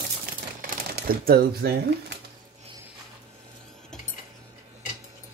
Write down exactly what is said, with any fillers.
Put those in.